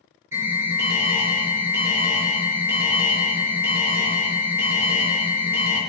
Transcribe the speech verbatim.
(no speech)